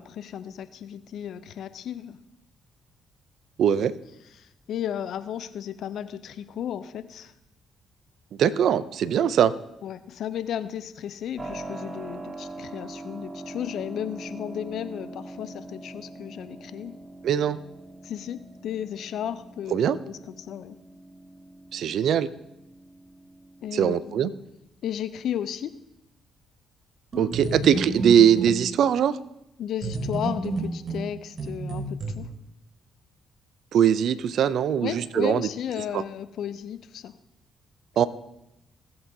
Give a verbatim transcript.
après faire des activités euh, créatives. Ouais. Et euh, avant, je faisais pas mal de tricot, en fait. D'accord, c'est bien ça. Ouais, ça m'aidait à me déstresser et puis je faisais des, des petites créations, des petites choses. J'avais même, je vendais même euh, parfois certaines choses que j'avais créées. Mais non, Si, si, des écharpes, trop euh, des bien. choses comme ça, ouais. C'est génial. Et, C'est euh, vraiment trop bien. et j'écris aussi Ok. Ah, t'écris des, des histoires, genre? des histoires, des petits textes, euh, un peu de tout. Poésie, tout ça, non? Ou Oui, juste oui vraiment des aussi, petites histoires? euh, poésie, tout ça. En,